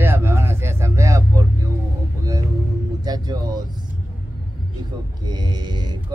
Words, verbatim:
Me van a hacer asamblea porque un, porque un muchacho dijo que